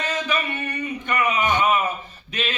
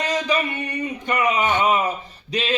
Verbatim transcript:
दम खड़ा दे